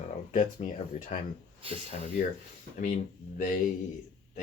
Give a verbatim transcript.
I don't know, gets me every time this time of year. I mean, they